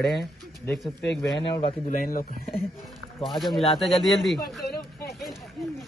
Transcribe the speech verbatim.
देख सकते हो एक बहन है और बाकी दुल्हन लोग। तो आज मिलाते जल्दी जल्दी।